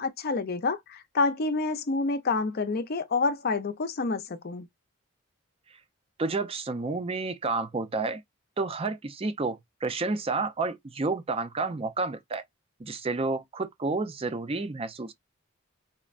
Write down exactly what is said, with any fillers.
अच्छा लगेगा ताकि मैं समूह में काम करने के और फायदों को समझ सकूं। तो जब समूह में काम होता है, तो हर किसी को प्रशंसा और योगदान का मौका मिलता है, जिससे लोग खुद को जरूरी महसूस